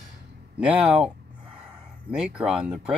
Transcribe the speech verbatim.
Now, Macron, the president,